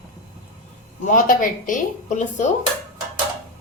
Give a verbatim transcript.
మూత పెట్టి పులుసు